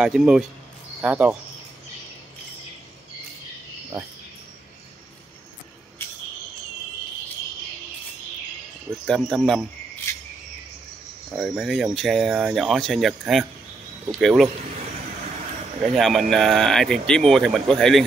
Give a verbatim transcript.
ba chín mươi khá to. Đây. tám tám năm. Rồi mấy cái dòng xe nhỏ, xe Nhật ha, đủ kiểu luôn. Cả nhà mình ai thiện chí mua thì mình có thể liên hệ